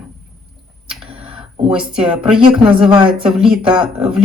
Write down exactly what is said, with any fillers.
Ось проєкт називається «В літо, в